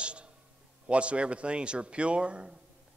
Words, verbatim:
whatsoever things are pure,